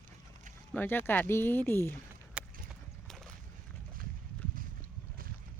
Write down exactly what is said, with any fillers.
บรรยากาศดีดี